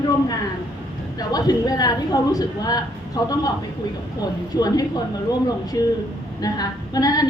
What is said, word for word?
ร่วมงานแต่ว่าถึงเวลาที่เขารู้สึกว่าเขาต้องออกไปคุยกับคนชวนให้คนมาร่วมลงชื่อนะคะเพราะนั้น